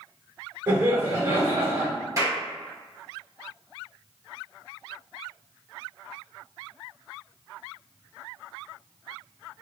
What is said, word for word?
(no speech)